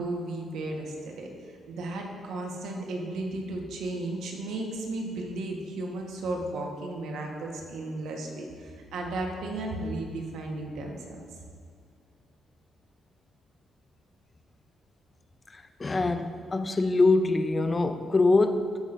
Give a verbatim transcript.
we were yesterday. That constant ability to change makes me believe humans are walking miracles endlessly, adapting and redefining themselves. And absolutely, you know, growth.